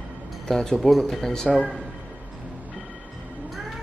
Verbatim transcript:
Está hecho polvo, está cansado.